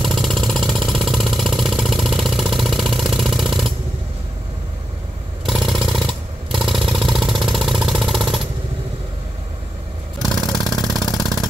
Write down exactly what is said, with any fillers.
(no speech)